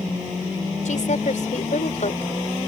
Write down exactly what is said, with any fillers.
She set her sweet little foot